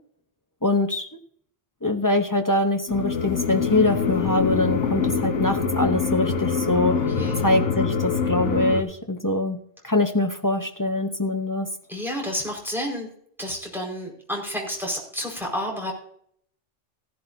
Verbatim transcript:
Und, äh, weil ich halt da nicht so 'n richtiges Ventil dafür habe, dann kommt es halt nachts alles so richtig so Okay. zeigt sich das, glaube ich. Also, kann ich mir vorstellen zumindest. Ja, das macht Sinn, dass du dann anfängst, das zu verarbeiten